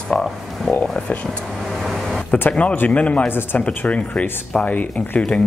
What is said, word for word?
far more efficient. The technology minimizes temperature increase by including